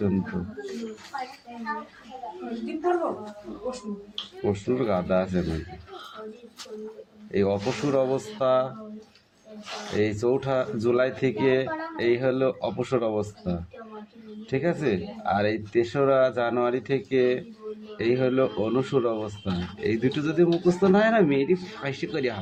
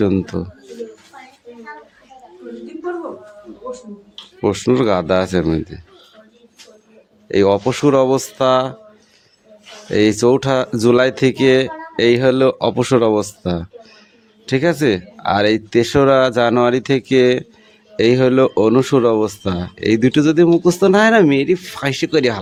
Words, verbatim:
পর্যন্ত পশুর গাদা আছে এর মধ্যে। এই অপসুর অবস্থা এই চৌঠা জুলাই থেকে এই হলো অপসুর অবস্থা, ঠিক আছে। আর এই তেসরা জানুয়ারি থেকে এই হলো অনুসুর অবস্থা। এই দুটো যদি মুখস্থ না হয় না মেয়েরই ফাঁসি করে